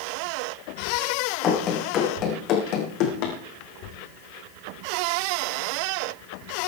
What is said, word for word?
(no speech)